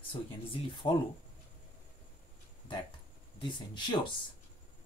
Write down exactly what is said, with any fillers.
So we can easily follow that this ensures